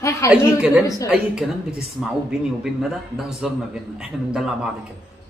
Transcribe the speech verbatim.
اي كلام اي كلام بتسمعوه بيني وبين ندى ده هزار ما بيننا، احنا بندلع بعض كده.